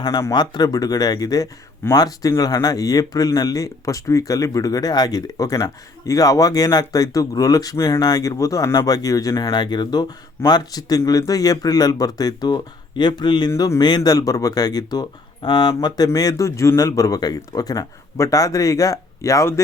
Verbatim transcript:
ಹಣ ಮಾತ್ರ ಬಿಡುಗಡೆ ಆಗಿದೆ. ಮಾರ್ಚ್ ತಿಂಗಳ ಹಣ ಏಪ್ರಿಲ್ನಲ್ಲಿ ಫಸ್ಟ್ ವೀಕಲ್ಲಿ ಬಿಡುಗಡೆ ಆಗಿದೆ. ಓಕೆನಾ. ಈಗ ಅವಾಗ ಏನಾಗ್ತಾ ಇತ್ತು, ಗೃಹಲಕ್ಷ್ಮಿ ಹಣ ಆಗಿರ್ಬೋದು, ಅನ್ನಭಾಗ್ಯ ಯೋಜನೆ ಹಣ ಆಗಿರೋದು ಮಾರ್ಚ್ ತಿಂಗಳಿಂದ ಏಪ್ರಿಲಲ್ಲಿ ಬರ್ತಾಯಿತ್ತು, ಏಪ್ರಿಲಿಂದ ಮೇದಲ್ಲಿ ಬರಬೇಕಾಗಿತ್ತು, ಮತ್ತು ಮೇದು ಜೂನಲ್ಲಿ ಬರಬೇಕಾಗಿತ್ತು. ಓಕೆನಾ. ಬಟ್ ಆದರೆ ಈಗ ಯಾವುದೇ